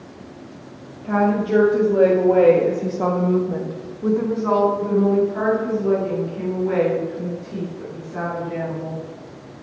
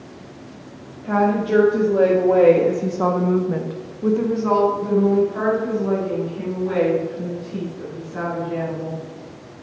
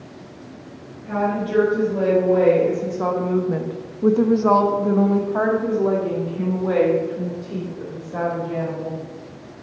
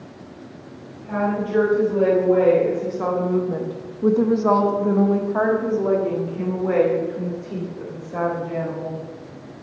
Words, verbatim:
Patty jerked his leg away as he saw the movement, with the result that only part of his legging came away from the teeth of the savage animal.